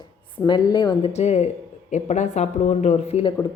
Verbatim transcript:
ஸ்மெல்லே வந்துட்டு எப்படா சாப்பிடுவோன்ற ஒரு ஃபீலை கொடுக்கும்.